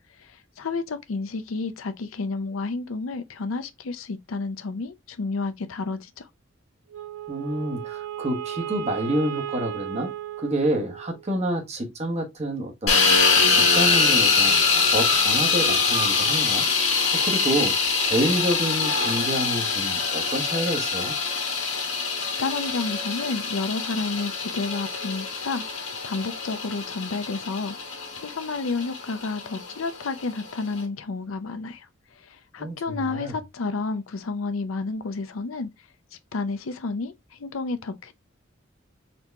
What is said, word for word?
사회적 인식이 자기 개념과 행동을 변화시킬 수 있다는 점이 중요하게 다뤄지죠. 음, 그 비급 알리온 효과라 그랬나? 그게 학교나 직장 같은 어떤 집단 환경에서 더 강하게 나타나기도 한가? 어, 그리고 개인적인 관계와는 좀 어떤 차이가 있어? 집단 환경에서는 여러 사람의 기대와 분위기가 반복적으로 전달돼서 피그말리온 효과가 더 뚜렷하게 나타나는 경우가 많아요. 어, 학교나 정말. 회사처럼 구성원이 많은 곳에서는 집단의 시선이 행동에 더